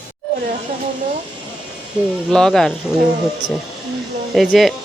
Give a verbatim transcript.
blogger উনি হচ্ছে এই যে